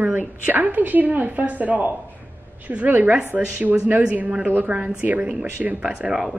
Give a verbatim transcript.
Really, she, I don't think she even really fussed at all. She was really restless. She was nosy and wanted to look around and see everything, but she didn't fuss at all.